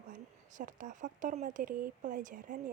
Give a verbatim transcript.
serta faktor materi pelajaran